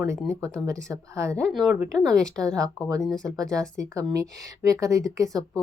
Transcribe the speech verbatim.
ಹಾಕ್ಕೊಂಡಿದ್ದೀನಿ ಕೊತ್ತಂಬರಿ ಸೊಪ್ಪು. ಆದರೆ ನೋಡಿಬಿಟ್ಟು ನಾವು ಎಷ್ಟಾದರೂ ಹಾಕ್ಕೋಬೋದು, ಇನ್ನೂ ಸ್ವಲ್ಪ ಜಾಸ್ತಿ ಕಮ್ಮಿ ಬೇಕಾದ್ರೆ ಇದಕ್ಕೆ ಸೊಪ್ಪು